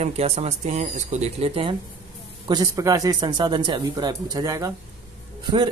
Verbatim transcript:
हम क्या समझते हैं इसको देख लेते हैं। कुछ इस प्रकार से इस संसाधन से अभिप्राय पूछा जाएगा। फिर